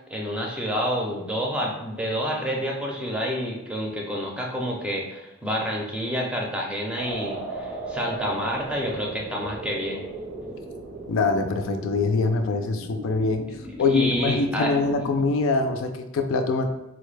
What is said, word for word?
en una ciudad o dos a- de dos a tres días por ciudad y que aunque conozcas como que Barranquilla, Cartagena y Santa Marta, yo creo que está más que bien. Dale, perfecto, diez días me parece súper bien. Oye, ¿y qué me has Y dicho lo de ah, la comida? O sea, ¿qué, qué plato me